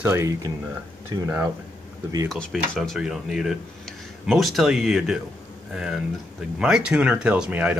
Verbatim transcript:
tell you you can uh, tune out the vehicle speed sensor. You don't need it. Most tell you you do, and the, my tuner tells me I don't.